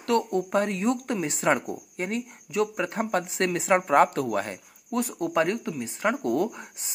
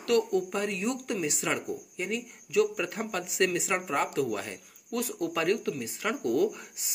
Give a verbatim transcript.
तो उपर्युक्त मिश्रण को, यानी जो प्रथम पद से मिश्रण प्राप्त हुआ है, उस उपर्युक्त मिश्रण को